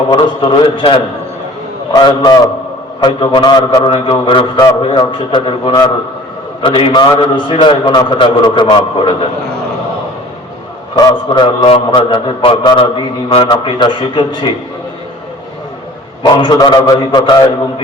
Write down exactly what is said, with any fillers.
অবরুদ্ধ রয়েছেন, আল্লাহ হয়তো গুনার কারণে কেউ গ্রেফতার হয়ে আছে, তাদের গুনার তাদের ইমানের উসিলায় গুনাহ খাতাগুলোকে মাফ করে দেন। খাস করে আল্লাহ আমরা যাদের দ্বারা দ্বীন, ঈমান, আকীদা শিখেছি বংশ ধারাবাহিকতা এবং